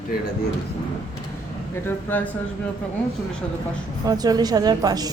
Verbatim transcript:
এটা দিয়ে দিচ্ছি। এটার প্রাইস আসবে আপনার উনচল্লিশ হাজার পাঁচশো। উনচল্লিশ হাজার পাঁচশো।